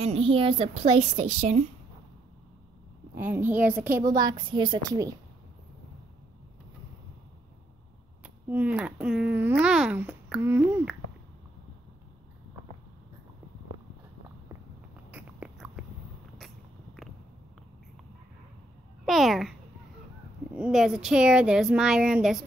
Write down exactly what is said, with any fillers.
And here's a PlayStation. And here's a cable box. Here's a T V. Mm-hmm. There. There's a chair. There's my room. There's